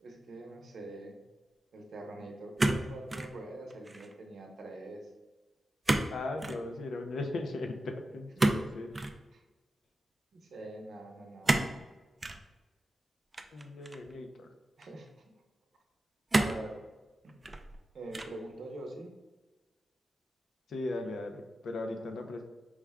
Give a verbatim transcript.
Es que no sé, el Terranito que hace rato no juega, Salinas tenía tres. Ah, no, sí, era un leyenda. Entonces, Sí, no, no, no. un leyenda. A ver, eh, pregunto yo, ¿sí? Sí, dale, dale. Pero ahorita no,